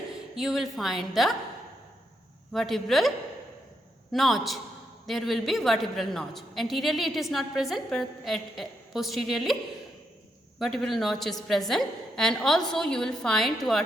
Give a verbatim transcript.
you will find the vertebral notch. There will be vertebral notch. Anteriorly it is not present, but at, at posteriorly vertebral notch is present, and also you will find towards